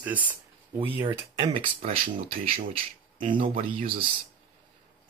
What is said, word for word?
this weird M expression notation which nobody uses